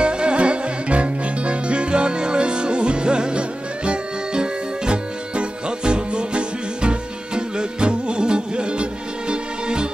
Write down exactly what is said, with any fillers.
i ranile su te, kad su noći bile duge.